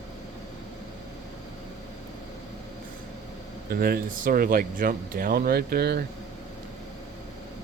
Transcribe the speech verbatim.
And then it sort of like jumped down right there.